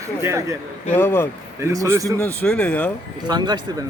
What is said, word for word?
Gel gel. Bana bak. Benim Müslüm'den söyle ya. Utangaçtı benim.